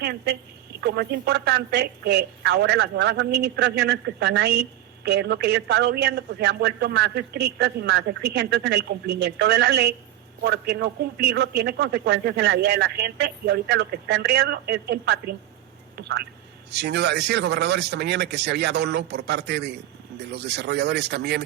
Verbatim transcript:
gente y cómo es importante que ahora las nuevas administraciones que están ahí, que es lo que yo he estado viendo, pues se han vuelto más estrictas y más exigentes en el cumplimiento de la ley, porque no cumplirlo tiene consecuencias en la vida de la gente y ahorita lo que está en riesgo es el patrimonio. Sin duda, decía el gobernador esta mañana que si había dolo por parte de, de los desarrolladores también